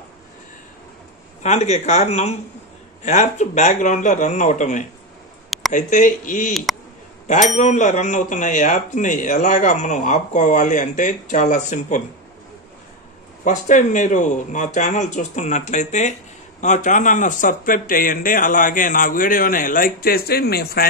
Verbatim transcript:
దానికి కారణం యాప్స్ బ్యాక్గ్రౌండ్లో రన్ అవటమే. అయితే ఈ బ్యాక్గ్రౌండ్లో రన్ అవుతున్న యాప్ని ఎలాగా మనం ఆపుకోవాలి అంటే చాలా సింపుల్. ఫస్ట్ టైం మీరు నా ఛానల్ చూస్తున్నట్లయితే నా ఛానల్ను సబ్స్క్రైబ్ చేయండి. అలాగే నా వీడియోని లైక్ చేసి మీ ఫ్రెండ్స్